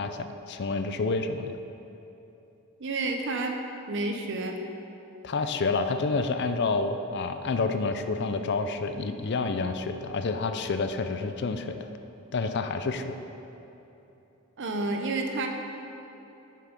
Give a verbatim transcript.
下，请问这是为什么呢？因为他没学。他学了，他真的是按照啊、呃、按照这本书上的招式一一样一样学的，而且他学的确实是正确的，但是他还是输。嗯，因为他